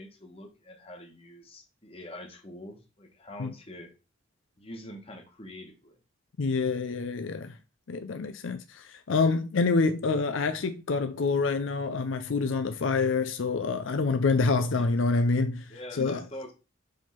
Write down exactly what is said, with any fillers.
to look at how to use the A I tools, like how to use them kind of creatively. Yeah, yeah, yeah. Yeah, that makes sense. Um, anyway, uh, I actually gotta go right now. Uh, my food is on the fire, so uh, I don't want to burn the house down, you know what I mean? Yeah, So, nice talk.